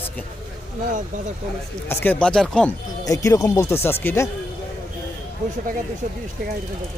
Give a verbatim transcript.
আজকে বাজার কম, কিরকম বলতেছে আজকে? এটা দুইশো টাকা দুইশো বিশ টাকা